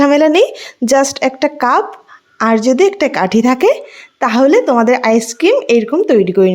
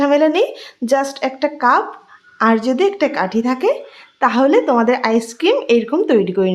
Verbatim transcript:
ঝামেলা নেই, জাস্ট একটা কাপ আর যদি একটা কাঠি থাকে তাহলে তোমাদের আইসক্রিম এরকম তৈরি করে